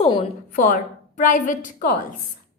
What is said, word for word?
phone for private calls.